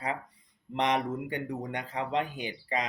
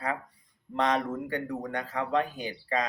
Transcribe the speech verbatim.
ครับมาลุ้นกันดูนะครับว่าเหตุการณ์